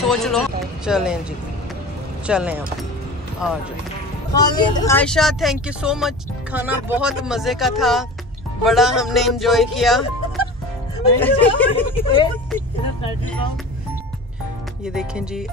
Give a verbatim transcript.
सोच लो। चलें जी, चलें अब आ जाओ। Ayesha thank you so much, खाना बहुत मजे का था, बड़ा हमने एंजॉय किया। ये देखें जी